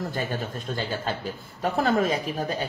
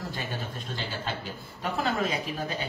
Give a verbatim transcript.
জায়গা যথেষ্ট জায়গা থাকবে, তখন আমরা একইভাবে